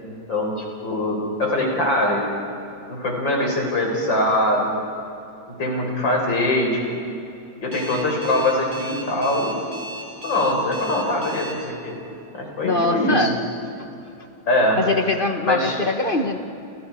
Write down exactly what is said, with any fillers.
Então, tipo, eu falei, cara, não foi a primeira vez que você foi avisado, não tem muito o que fazer, tipo, eu tenho todas as provas aqui e tal. Pronto, eu falei, não, tá, beleza, não sei o quê. Mas foi tipo isso. Nossa, É, mas ele fez uma, uma mas besteira grande.